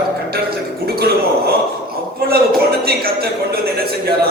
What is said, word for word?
கட்டணத்துக்கு கொடுக்கணுமோ அவ்வளவு பணத்தையும் கர்த்தர் கொண்டு வந்து என்ன செஞ்சாரா,